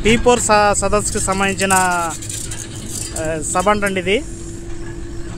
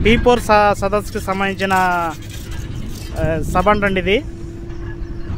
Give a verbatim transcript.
P four సదస్సుకు సంబంధించిన సభ అండి ఇది.